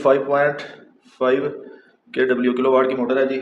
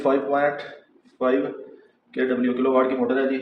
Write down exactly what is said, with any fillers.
Five point five के W kilo watt की motor है जी।